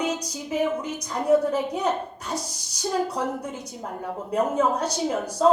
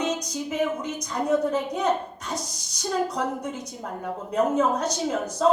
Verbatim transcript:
우리 집에 우리 자녀들에게 다시는 건드리지 말라고 명령하시면서